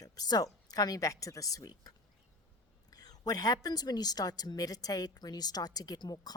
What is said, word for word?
perspective. So coming back to this week, what happens when you start to meditate, when you start to get more